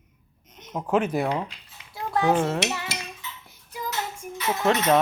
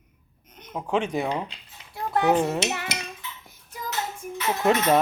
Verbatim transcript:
어, 거리대요. 걸. 또 거리다.